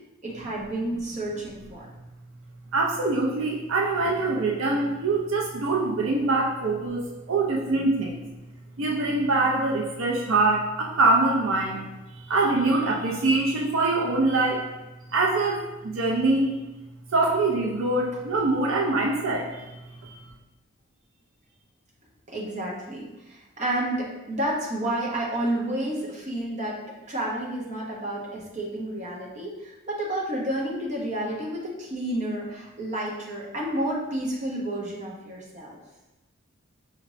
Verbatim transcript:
it had been searching for. Absolutely. And when you return, you just don't bring back photos or different things. You bring back the refreshed heart, a calmer mind, a renewed appreciation for your own life, as if journey softly rewrote your mood and mindset. Exactly. And that's why I always feel that traveling is not about escaping reality, but about returning to the reality with a cleaner, lighter, and more peaceful version of yourself.